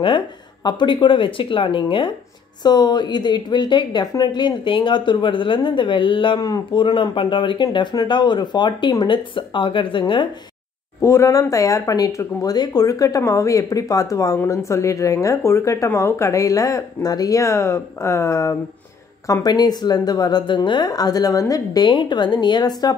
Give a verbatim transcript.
அப்படி கூட வச்சுக்கலாம் நீங்கள். ஸோ இது இட் வில் டேக் டெஃபினெட்லி இந்த தேங்காய் துருவறதுலேருந்து இந்த வெல்லம் பூரணம் பண்ணுற வரைக்கும் டெஃபினட்டாக ஒரு ஃபார்ட்டி மினிட்ஸ் ஆகிறதுங்க. பூரணம் தயார் பண்ணிகிட்ருக்கும்போதே கொழுக்கட்டை மாவு எப்படி பார்த்து வாங்கணும்னு சொல்லிடுறேங்க. கொழுக்கட்டை மாவு கடையில் நிறைய கம்பெனிஸ்லேருந்து வர்றதுங்க. அதில் வந்து டேட் வந்து நியரஸ்ட்டாக